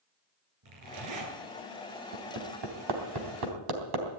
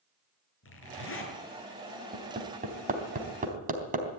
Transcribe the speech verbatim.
(no speech)